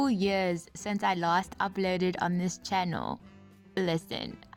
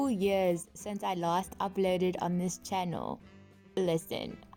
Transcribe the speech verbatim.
years since I last uploaded on this channel. Listen,